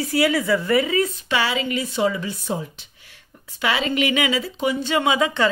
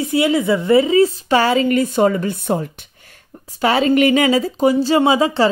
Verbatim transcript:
NaCl is a very sparingly soluble salt. Sparingly na enadhu konjama da